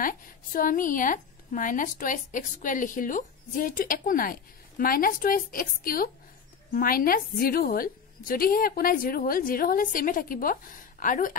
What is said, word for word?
নাই সো আমি ইয়াত minus twice x square লিখিলো যেহেতু একো নাই minus twice x cube minus zero হল যদি হে একো নাই zero হল zero হলে সেমে থাকিব আৰু